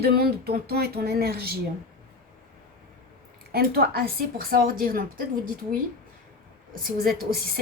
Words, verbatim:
demande ton temps et ton énergie. Aime-toi assez pour savoir dire non. Peut-être vous dites oui, si vous êtes aussi